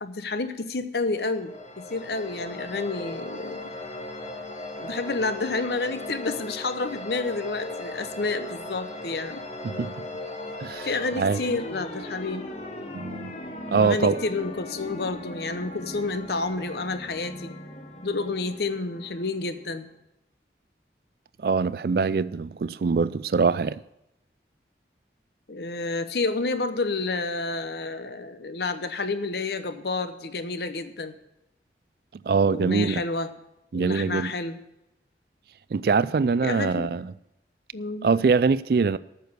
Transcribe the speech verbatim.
عبد الحليم كتير أوي، أوي، كتير أوي يعني أغاني باحب لعبد الحليم أغاني كتير، بس مش حاضرة في دماغي دلوقتي أسماء بالضبط يعني. في أغاني عادي. كتير لعبد الحليم. آه أغاني طبعًا. كتير لأم كلثوم برضه، يعني أم كلثوم أنت عمري وأمل حياتي، دول أغنيتين حلوين جدًا. آه أنا باحبها جدًا أم كلثوم برضه بصراحة يعني. آآ في أغنية برضه ل لعبد الحليم اللي هي جبار دي جميلة جدًا. آه أغنية جميلة، حلوة جميلة ولحنها جدًا. حلو. أنتِ عارفة إن في أغاني أنا إمم. آه في أغاني كتير أنا